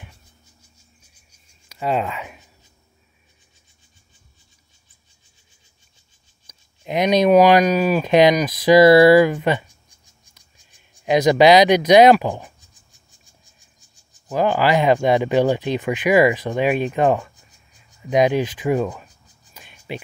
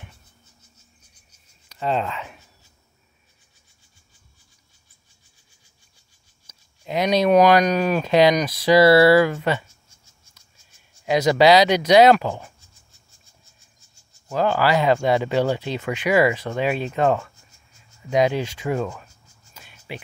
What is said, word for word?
Ah. Anyone can serve as a bad example. Well, I have that ability for sure, so there you go. That is true.